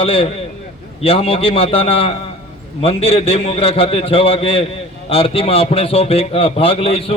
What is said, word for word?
યામોગી માતાના મંદિરે દેવમોગરા ખાતે છ વાગે આરતીમાં આપણે સૌ ભાગ લઈશું।